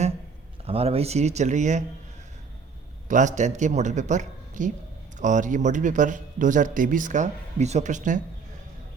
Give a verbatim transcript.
हमारा वही सीरीज़ चल रही है क्लास टेंथ के मॉडल पेपर की, और ये मॉडल पेपर दो हज़ार तेईस का बीसवां प्रश्न है।